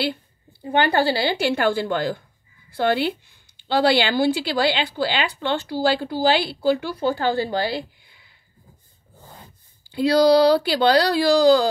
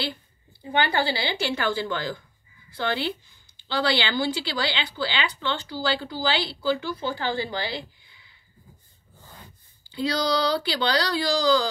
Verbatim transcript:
one thousand होइन ten thousand भयो sorry अब यहाँ मुन चाहिँ के भयो एक्सको x plus two वाईको two Y equal two four thousand भयो यो के भयो यो